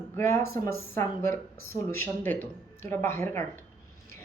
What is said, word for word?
सगळ्या समस्यांवर सोल्युशन देतो, तुला बाहेर काढतो.